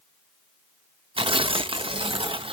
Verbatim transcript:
(no speech)